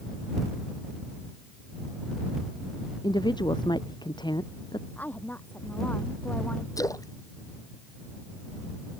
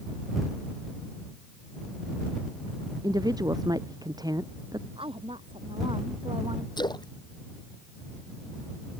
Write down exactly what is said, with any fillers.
Individuals might be content, but I had not set an alarm, so I wanted to...